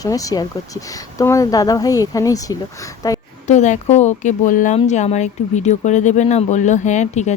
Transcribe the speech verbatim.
সঙ্গে শেয়ার করছি। তোমাদের দাদাভাই এখানেই ছিল, তাই তো দেখো ওকে বললাম যে আমার একটু ভিডিও করে দেবে না, বললো হ্যাঁ ঠিক আছে।